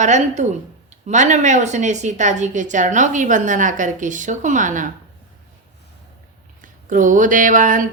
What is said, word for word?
परंतु मन में उसने सीता जी के चरणों की वंदना करके सुख माना। क्रोधेवंत